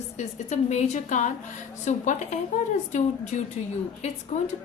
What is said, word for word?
is it's a major card, so whatever is due due to you, it's going to